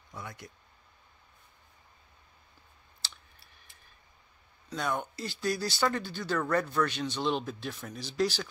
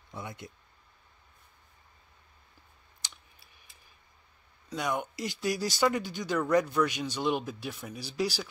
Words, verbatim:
I like it. Now, they, they started to do their red versions a little bit different. It's basically